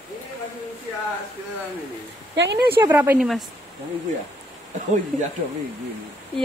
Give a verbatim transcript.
Ini masih usia sekitar ini. Yang ini usia berapa ini, Mas? Yang ibu ya? Oh iya, dua minggu ini.